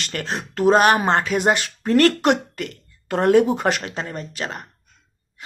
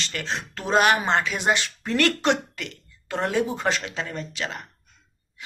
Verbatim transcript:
তোরা মাঠে যাস পিনিক করতে, তোরা লেবু খা শয়তানের বাচ্চারা।